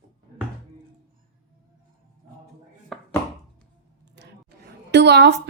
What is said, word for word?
two half